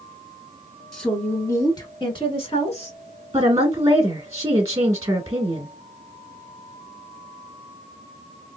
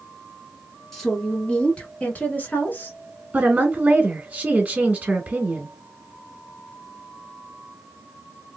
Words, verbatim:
So you mean to enter this house? But a month later, she had changed her opinion.